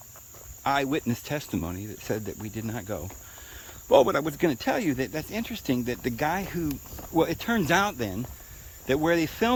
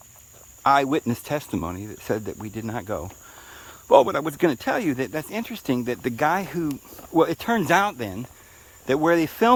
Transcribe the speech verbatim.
eyewitness testimony that said that we did not go. Well, but I was going to tell you that that's interesting that the guy who, well, it turns out then that where they filmed